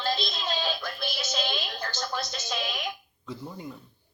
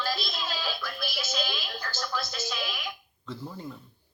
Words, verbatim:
Narinig what will you say? You're supposed to say? Good morning, ma'am.